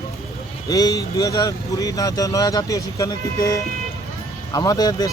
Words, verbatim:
এই দুই হাজার কুড়ি না নয়া জাতীয় শিক্ষানীতিতে আমাদের দেশ